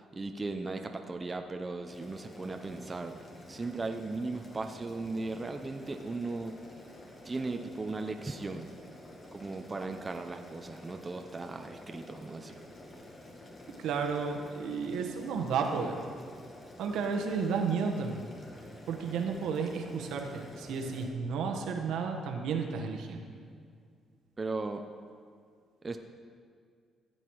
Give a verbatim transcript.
y que no hay escapatoria, pero si uno se pone a pensar, siempre hay un mínimo espacio donde realmente uno tiene tipo una lección como para encarar las cosas, no todo está escrito, ¿no? Así. Claro, y eso nos da poder, aunque a veces da miedo también, porque ya no podés excusarte. Si decís no hacer nada, también estás eligiendo. Pero es